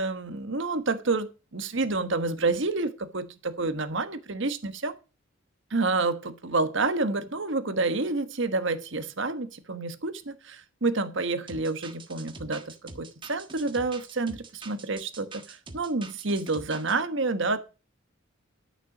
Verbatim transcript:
Эм, ну, он так тоже с виду он там из Бразилии, в какой-то такой нормальный, приличный, всё. А, по поболтали. Он говорит: "Ну, вы куда едете? Давайте я с вами, типа, мне скучно". Мы там поехали, я уже не помню, куда-то в какой-то центр, да, в центре посмотреть что-то. Ну, он съездил за нами, да.